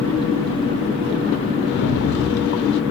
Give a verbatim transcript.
(no speech)